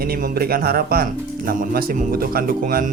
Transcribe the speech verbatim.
Ini memberikan harapan, namun masih membutuhkan dukungan